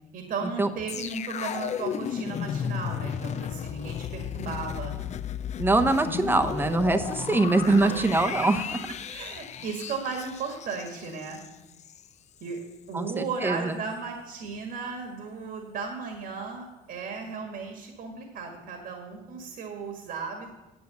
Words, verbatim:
Então não Então teve nenhum problema na tua rotina matinal, né, digamos assim, ninguém te perturbava. Não na matinal, né, no resto sim, mas na matinal não. Isso que é o mais importante, né. Que Com o horário certeza. da matina do da manhã é realmente complicado, cada um com seus hábitos